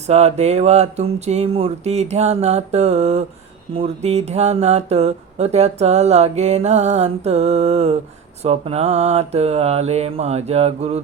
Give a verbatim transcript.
सा देवा तुमची मूर्ती ध्यानात, मूर्ती ध्यानात त्याचा लागे नांत. स्वप्नात आले माझ्या गुरु